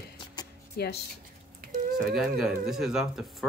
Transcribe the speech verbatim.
Yes. So again, guys, this is of the first